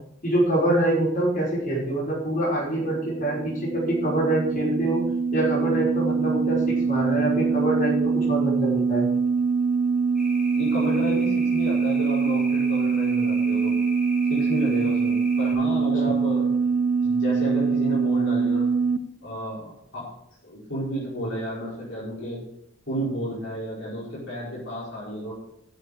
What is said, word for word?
कि जो cover drive होता है वो कैसे खेलते हो, मतलब पूरा आगे बढ़ के पैर पीछे करके कवर ड्राइव खेलते हो, या कवर ड्राइव का मतलब होता है सिक्स मारना, या फिर कवर ड्राइव का कुछ और मतलब होता है? ये कवर ड्राइव में सिक्स नहीं आता है, अगर आप लॉन्ग फील्ड कवर ड्राइव लगाते हो तो सिक्स नहीं लगेगा उसमें। पर हाँ, अगर अच्छा। आप जैसे अगर किसी ने बॉल डाली और फुल पिच बॉल है, यार मैं उसे कह दूं कि फुल बॉल है, या कह दूं उसके पैर के पास आ रही है,